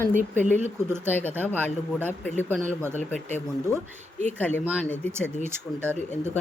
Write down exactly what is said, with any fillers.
మంది పెళ్ళిళ్ళు కుదురుతాయి కదా, వాళ్ళు కూడా పెళ్లి పనులు మొదలు పెట్టే ముందు ఈ కలిమా అనేది చదివించుకుంటారు. ఎందుకంటే